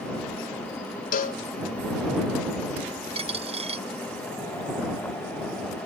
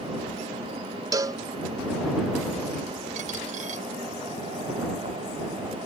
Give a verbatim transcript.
(no speech)